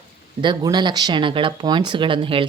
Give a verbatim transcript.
the ಗುಣಲಕ್ಷಣಗಳ ಪಾಯಿಂಟ್ಸ್ಗಳನ್ನು ಹೇಳ್ತಾ